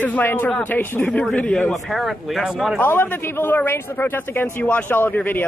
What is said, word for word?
This is my interpretation of your videos. You, apparently, I wanted all of the people who arranged the protest against you watched all of your videos.